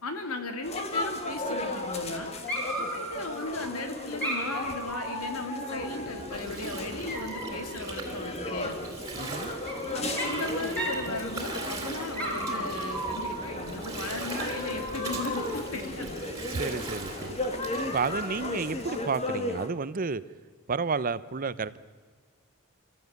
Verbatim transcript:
ஆனால் நாங்கள் ரெண்டு பேரும் பேசி வைக்கிறோம்னா வந்து அந்த இடத்துல மாறுதலா இல்லைன்னா வந்து சைலண்ட் இருப்படைய வெளியே வந்து பேசுகிற வழக்கம் கிடையாது. சரி சரி சரி இப்போ அதை நீங்கள் எப்படி பார்க்குறீங்க? அது வந்து பரவாயில்ல புள்ள கரெக்ட்